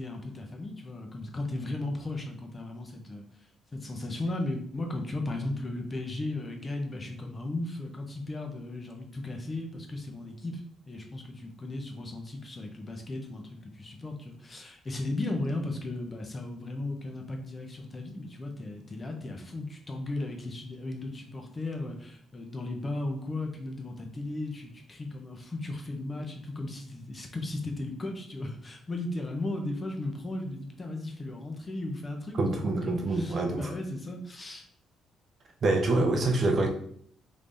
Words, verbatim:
un peu ta famille, tu vois, comme quand t'es vraiment proche, hein, quand t'as vraiment cette, euh, cette sensation-là. Mais moi, quand tu vois, par exemple, le P S G euh, gagne, bah, je suis comme un ouf. Quand ils perdent, euh, j'ai envie de tout casser parce que c'est mon équipe. Et je pense que tu connais ce ressenti, que ce soit avec le basket ou un truc que tu supportes, tu vois. Et c'est débile en vrai, hein, parce que bah, ça n'a vraiment aucun impact direct sur ta vie. Mais tu vois, t'es, t'es là, t'es à fond, tu t'engueules avec, les, avec d'autres supporters, euh, dans les bars ou quoi, puis même devant ta télé, tu, tu cries comme un fou, tu refais le match et tout, comme si c'est comme si t'étais le coach, tu vois. Moi, littéralement, des fois, je me prends, je me dis, putain, vas-y, fais-le rentrer ou fais un truc. Comme tout le monde, comme tout le monde. Ouais, donc, Bah ouais, c'est ça. ben, tu vois, ouais, c'est vrai que je suis d'accord avec